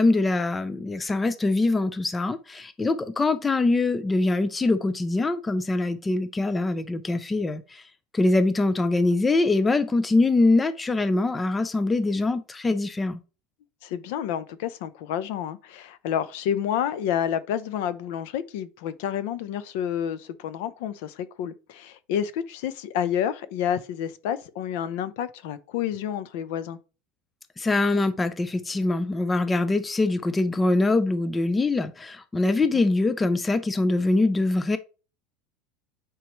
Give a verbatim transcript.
Comme de la que ça reste vivant tout ça, hein. Et donc quand un lieu devient utile au quotidien, comme ça l'a été le cas là avec le café, heu, que les habitants ont organisé et ben, il continue naturellement à rassembler des gens très différents. C'est bien, mais en tout cas, c'est encourageant, hein. Alors, chez moi, il y a la place devant la boulangerie qui pourrait carrément devenir ce, ce point de rencontre, ça serait cool. Et est-ce que tu sais si ailleurs, il y a ces espaces ont eu un impact sur la cohésion entre les voisins? Ça a un impact effectivement. On va regarder, tu sais, du côté de Grenoble ou de Lille, on a vu des lieux comme ça qui sont devenus de vrais